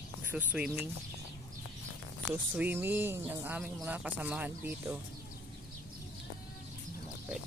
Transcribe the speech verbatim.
Magsuswimming. So swimming ang aming mga kasamahan dito.